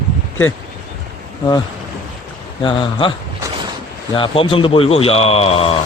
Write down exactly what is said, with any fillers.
오케이. 어, 야, 야, 범성도 보이고, 야.